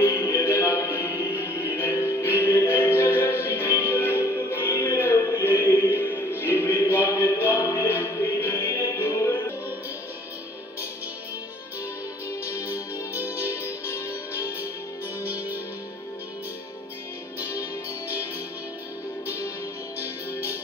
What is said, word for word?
(no speech)